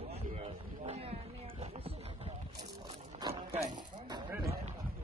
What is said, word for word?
Okay. Ready?